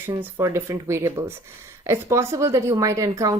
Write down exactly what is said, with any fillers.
for different variables. It's possible that you might encounter